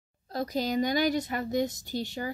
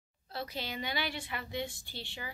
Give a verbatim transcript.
Okay, and then I just have this t-shirt.